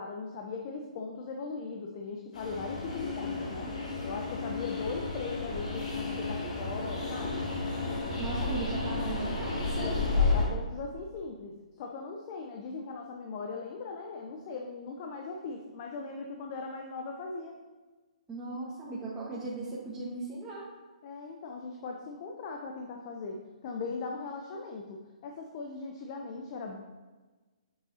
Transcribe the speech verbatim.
Eu não sabia aqueles pontos evoluídos, tem gente que sabe vários tipos de pontos, né? Eu acho que eu sabia dois, três ali, que ficar de fora, sabe? Nossa, amiga, tá bom. É pontos assim simples. Só que eu não sei, né? Dizem que a nossa memória lembra, né? Eu não sei, eu, nunca mais eu fiz. Mas eu lembro que quando eu era mais nova eu fazia. Nossa, amiga, qualquer dia desse você podia me ensinar. É, então, a gente pode se encontrar para tentar fazer. Também dá um relaxamento. Essas coisas de antigamente era